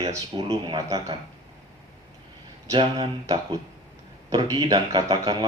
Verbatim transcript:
ayat sepuluh mengatakan, "Jangan takut, pergi dan katakanlah